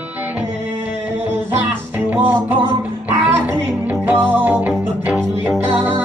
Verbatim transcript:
As I still walk on, I think of the things we've done.